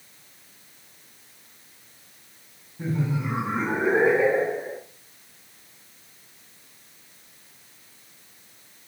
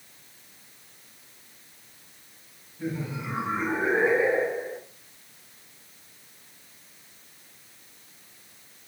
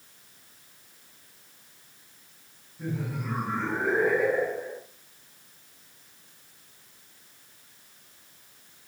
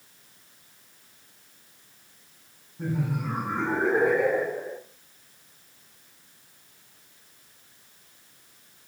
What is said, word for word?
(no speech)